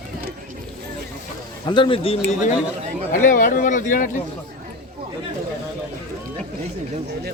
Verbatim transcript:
అందరు మీరు దీ మీరు దిగండి అట్లే వాడి మెంబర్లు దిగండి అట్లే